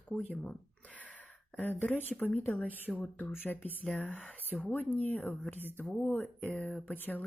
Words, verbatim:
святкуємо. До речі, помітила, що от уже після сьогодні в Різдво почали